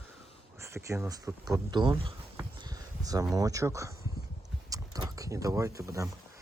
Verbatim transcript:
Ось такий у нас тут поддон, замочок. Так, і давайте будемо